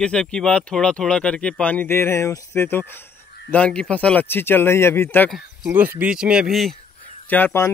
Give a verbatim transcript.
ये सब की बात थोड़ा थोड़ा करके पानी दे रहे हैं, उससे तो धान की फसल अच्छी चल रही है अभी तक। उस बीच में अभी चार पाँच